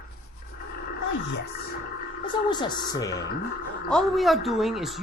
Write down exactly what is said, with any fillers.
Ah, yes. As I was saying, all we are doing is